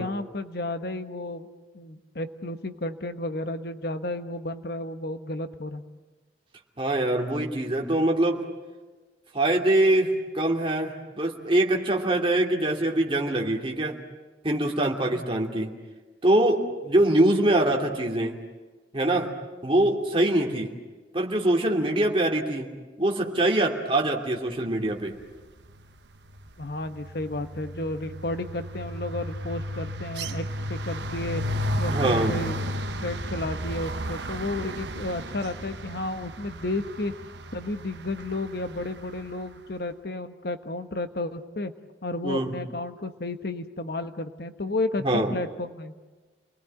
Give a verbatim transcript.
यहाँ पर ज़्यादा ही वो एक्सक्लूसिव कंटेंट वगैरह जो ज़्यादा ही वो बन रहा है वो बहुत गलत हो रहा है। हाँ यार वही चीज है, तो मतलब फायदे कम है। बस एक अच्छा फायदा है कि जैसे अभी जंग लगी, ठीक है, हिंदुस्तान पाकिस्तान की, तो जो न्यूज में आ रहा था चीजें, है ना, वो सही नहीं थी। पर जो सोशल मीडिया पे आ रही थी वो सच्चाई आ, आ जाती है सोशल मीडिया पे। हाँ जी सही बात है, जो रिकॉर्डिंग करते हैं उन लोग और पोस्ट करते हैं एक्स पे करती है या फिर हाँ कोई थ्रेड चलाती है उस पर, तो वो एक अच्छा रहता है कि हाँ उसमें देश के सभी दिग्गज लोग या बड़े बड़े लोग जो रहते हैं उनका अकाउंट रहता है उस पे, और वो अपने हम्म अकाउंट को सही से इस्तेमाल करते हैं, तो वो एक अच्छा हाँ प्लेटफॉर्म है।